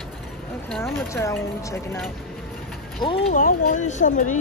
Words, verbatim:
Okay, I'm gonna tell y'all what we're checking out. Oh, I wanted some of these.